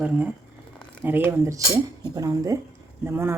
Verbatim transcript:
பாருங்கள் நிறைய வந்துருச்சு. இப்போ நான் வந்து இந்த மூணாவது